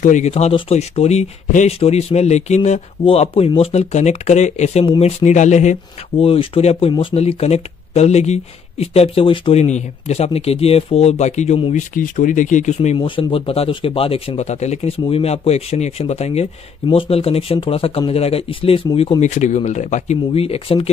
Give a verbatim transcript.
Story की। तो हाँ दोस्तों, स्टोरी है स्टोरी इसमें, लेकिन वो आपको इमोशनल कनेक्ट करे ऐसे मोमेंट्स नहीं डाले हैं। वो स्टोरी आपको इमोशनली कनेक्ट कर लेगी इस टाइप से वो स्टोरी नहीं है। जैसे आपने केजीएफ और बाकी जो मूवीज की स्टोरी देखी है कि उसमें इमोशन बहुत बताते हैं, उसके बाद एक्शन बताते हैं, लेकिन इस मूवी में आपको एक्शन ही एक्शन बताएंगे, इमोशनल कनेक्शन थोड़ा सा कम नजर आएगा, इसलिए इस मूवी को मिक्स रिव्यू मिल रहा है। बाकी मूवी एक्शन के